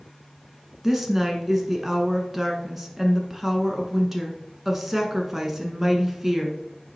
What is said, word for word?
This night is the hour of darkness and the power of winter, of sacrifice and mighty fear.